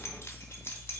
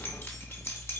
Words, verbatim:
(no speech)